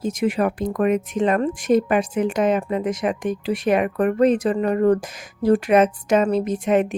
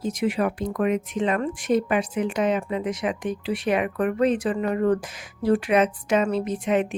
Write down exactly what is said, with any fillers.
কিছু শপিং করেছিলাম, সেই পার্সেলটাই আপনাদের সাথে একটু শেয়ার করব। এই জন্য রোদ জুট রাক্সটা আমি বিছাই